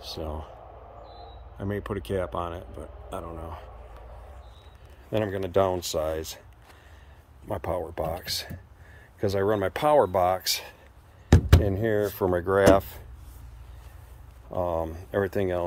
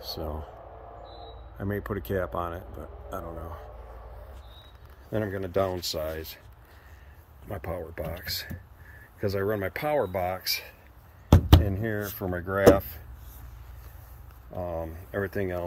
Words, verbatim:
So I may put a cap on it, but I don't know. Then I'm going to downsize my power box, because I run my power box in here for my graph, um, everything else.